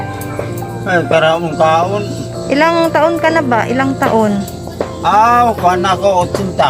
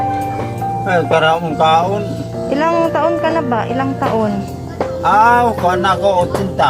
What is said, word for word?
Ay, karamong kaon. Ilang taon ka na ba? Ilang taon? Ah, kuwan ako, eighty.